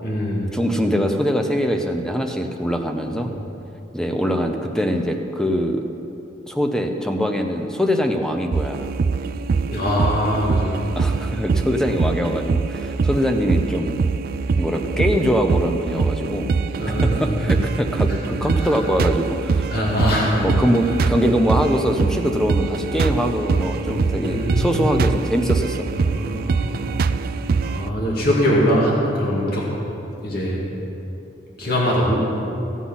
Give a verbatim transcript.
음. 중중대가 소대가 세 개가 있었는데 하나씩 이렇게 올라가면서 이제 올라가는데 그때는 이제 그 소대 전방에는 소대장이 왕인 거야. 아. 소대장이 왕이어가지고 소대장님이 좀 뭐랄 게임 좋아하고 그런 분이어가지고 컴퓨터 갖고 와가지고 뭐 근무 경계 근무하고서 좀 쉬고 들어오면 다시 게임하고 뭐 좀 되게 소소하게 좀 재밌었었어. 아, 취업이 올라간 그런 경 이제 기간마다